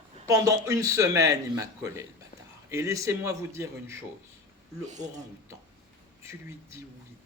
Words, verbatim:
Pendant une semaine, il m'a collé, le bâtard. Et laissez-moi vous dire une chose. Le orang-outan, tu lui dis oui,